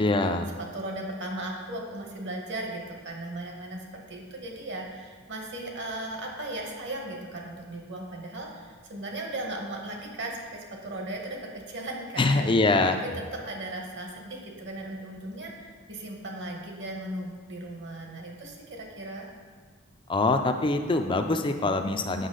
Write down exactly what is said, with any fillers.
Iya. sepatu roda pertama aku, aku masih belajar gitu kan, yang mana-mana seperti itu. Jadi ya masih, eee, apa ya, sayang gitu kan untuk dibuang, padahal sebenarnya udah nggak muat lagi kan, pakai sepatu roda itu udah kekecilan kan. Iya. Tapi tetep ada rasa sedih gitu kan, dan ujung-ujungnya disimpan lagi dan menumpuk di rumah. Nah itu sih kira-kira. Oh, tapi itu bagus sih kalau misalnya